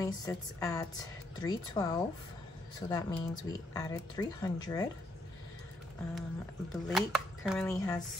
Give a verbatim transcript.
sits at three twelve, so that means we added three hundred. Um, Blake currently has